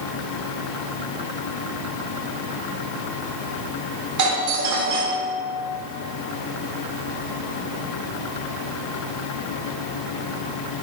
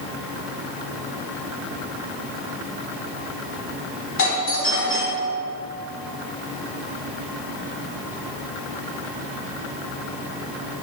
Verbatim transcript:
(no speech)